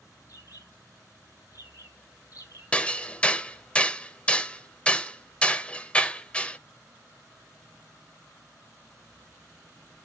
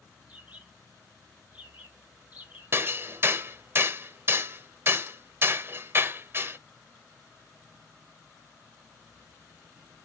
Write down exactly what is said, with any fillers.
(no speech)